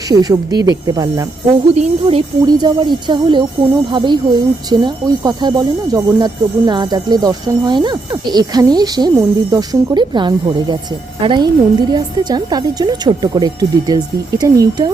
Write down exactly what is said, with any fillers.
শেষ অবধিই দেখতে পারলাম। বহুদিন ধরে পুরী যাওয়ার ইচ্ছা হলেও কোনোভাবেই হয়ে উঠছে না। ওই কথায় বলে না, জগন্নাথ প্রভু না ডাকলে দর্শন হয় না। এখানে এসে মন্দির দর্শন করে প্রাণ ভরে গেছে। আর এই মন্দিরে আসতে চান তাদের জন্য ছোট্ট করে একটু ডিটেলস দিই। এটা নিউ টাউন